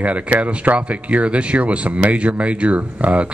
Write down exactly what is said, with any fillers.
We had a catastrophic year this year with some major, major uh,